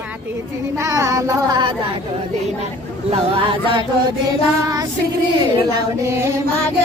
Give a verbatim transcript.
मातीची लवाजाको दिना लवाजाको दिना सिक्री लाउने मागे